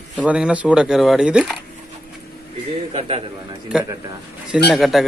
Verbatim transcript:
இது பாத்தீங்கன்னா சூட கருவாடு. இது இது கட்டா கருவாடு, சின்ன கட்டா சின்ன கட்டா